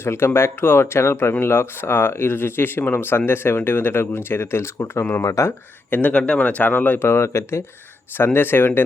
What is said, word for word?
Welcome back to our channel Praveen vlogs. ఈరోజు వచ్చేసి మనం సందే సెవెంటీ థియేటర్ గురించి అయితే తెలుసుకుంటున్నాం అనమాట. ఎందుకంటే మన ఛానల్లో ఇప్పటివరకు అయితే సందే సెవెంటీన్